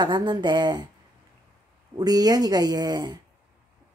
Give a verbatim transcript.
않았는데 우리 영희가 얘